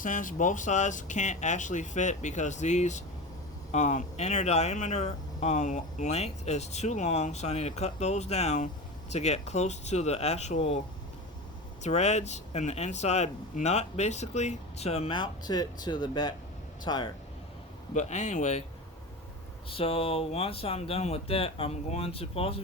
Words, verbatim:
Since both sides can't actually fit because these um, inner diameter um, length is too long, so I need to cut those down to get close to the actual threads and the inside nut, basically, to mount it to the back tire. But anyway, so once I'm done with that, I'm going to pause the